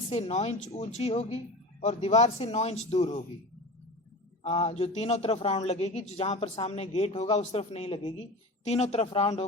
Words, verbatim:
से नौ इंच ऊंची होगी और दीवार से नौ इंच दूर होगी। आ, जो तीनों तरफ राउंड लगेगी, जो जहाँ पर सामने गेट होगा उस तरफ नहीं लगेगी, तीनों तरफ राउंड होगा।